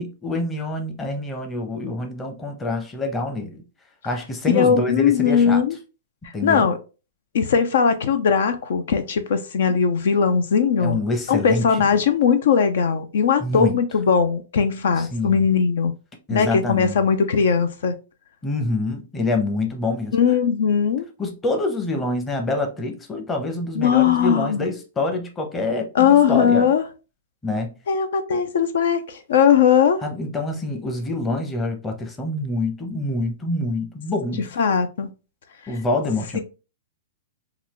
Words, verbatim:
o Hermione, a Hermione e o, e o Rony dão um contraste legal nele. Acho que E sem os eu, dois ele seria chato, uhum. entendeu? Não, e sem falar que o Draco, que é tipo assim ali o É vilãozinho, um é um excelente, personagem muito legal e um ator muito muito, bom, quem faz, o sim, menininho, né? Que ele começa exatamente. muito criança. Uhum, ele é muito bom mesmo. Uhum. Os, todos os vilões, né? A Bellatrix foi talvez um dos melhores vilões da história de qualquer história, Aham. né? Eu matei Sirius Black. Aham. Ah, então, assim, os vilões de Harry Potter são muito, muito, muito De bons. fato. O Voldemort é Se